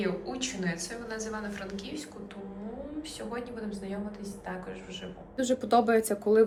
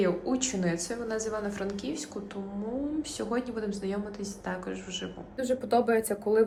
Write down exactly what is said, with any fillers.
У Чернецево, вона з Івано-Франківську, тому сьогодні будемо знайомитись також вживу. Дуже подобається, коли